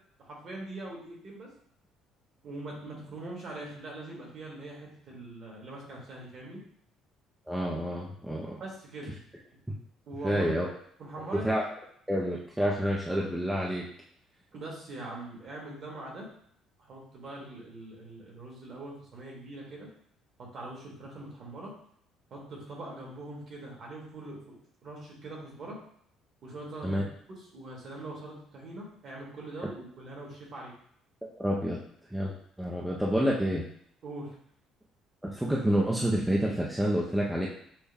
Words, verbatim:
حرفيا دقيقه او دقيقتين بس وما ما تفرمهمش على الاخر، لا لازم يبقى فيها اللي هي حته اللي ماسكه نفسها دي، فاهمني؟ اه اه اه بس كده. و- كفاية والحرفان كفاية كفاية عشان أنا مش قادر بالله عليك. بس يا عم اعمل ده مع ده. حط بقى ال ال ال الرز الاول في صينيه كبيره كده، حط على وش الفراخ المتحمره، حط في طبق جنبهم كده عليهم فول ف- رشه كده كزبره وشويه سلطه تمام. بطاطس، ويا سلام لو سلطه طحينه. اعمل كل ده وبالهنا والشيف عليك. يا نهار أبيض يا نهار أبيض. طب بقول لك إيه، قول. هتفكك من القصة الفاهيتا الفاكسانة اللي قلت لك عليها.